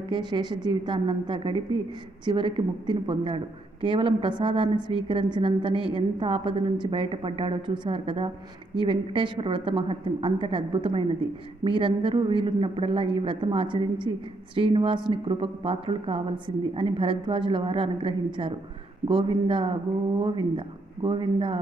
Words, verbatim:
శేష జీవితాన్నంతా గడిపి చివరికి ముక్తిని పొందాడు. కేవలం ప్రసాదాన్ని స్వీకరించినంతనే ఎంత ఆపద నుంచి బయటపడ్డాడో చూశారు కదా. ఈ వెంకటేశ్వర వ్రత మహత్యం అంతటి అద్భుతమైనది. మీరందరూ వీలున్నప్పుడల్లా ఈ వ్రతం ఆచరించి శ్రీనివాసుని కృపకు పాత్రులు కావాల్సింది అని భరద్వాజుల వారు అనుగ్రహించారు. గోవింద గోవింద గోవింద.